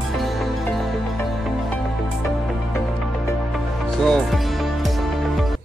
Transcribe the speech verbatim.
So